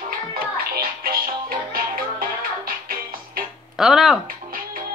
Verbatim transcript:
Đâu đâu